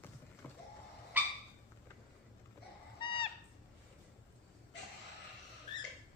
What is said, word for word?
(no speech)